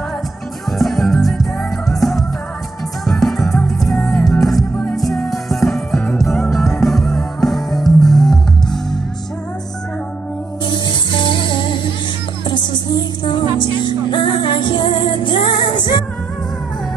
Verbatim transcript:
Zniknąć na jeden dzień.